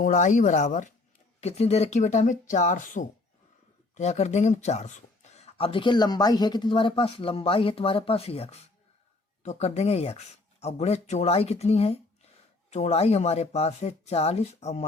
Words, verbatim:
चौड़ाई बराबर कितनी दे रखी बेटा हमें, चार सौ, तो यहाँ कर देंगे हम चार सौ। अब देखिए लंबाई है कितनी तुम्हारे पास, लंबाई है तुम्हारे पास एक्स, तो कर देंगे एक्स। अब गुणे चौड़ाई कितनी है, चौड़ाई हमारे पास है चालीस, और